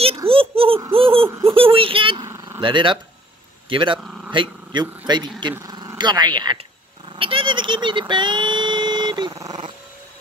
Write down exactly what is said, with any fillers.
We can. Let it up. Give it up. Hey, you baby, give me. Come on. I did it. Give me the baby.